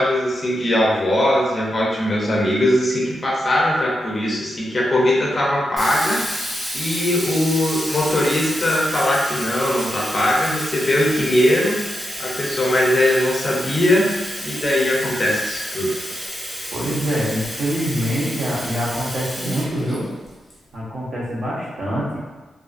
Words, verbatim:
assim, de avós e avós de meus amigos, assim, que passaram já por isso, assim, que a corrida estava paga e o motorista falar que não, não está paga, recebeu o dinheiro, a pessoa mais velha não sabia e daí acontece isso tudo. Pois é, infelizmente já, já acontece muito, viu? Acontece bastante.